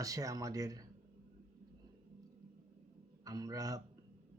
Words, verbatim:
আছে আমাদের আমরা